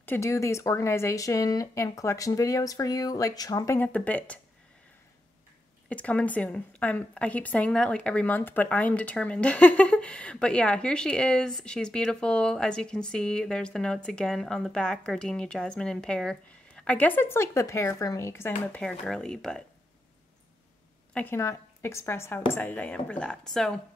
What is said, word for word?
to do these organization and collection videos for you, like chomping at the bit. It's coming soon. I'm, I keep saying that like every month, but I'm determined. But yeah, here she is. She's beautiful. As you can see, there's the notes again on the back, gardenia, jasmine, and pear. I guess it's like the pear for me because I'm a pear girly, but I cannot express how excited I am for that. So